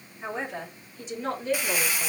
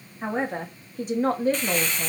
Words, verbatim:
However, he did not live long.